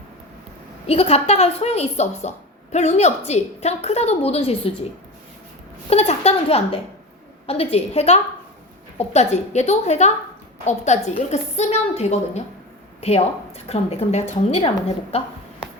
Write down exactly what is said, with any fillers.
이거 같다가 소용이 있어 없어? 별 의미 없지? 그냥 크다도 모든 실수지. 근데 작다는 돼 안 돼? 안 되지? 해가 없다지. 얘도 해가 없다지. 이렇게 쓰면 되거든요. 돼요. 자, 그런데 그럼 내가 정리를 한번 해볼까?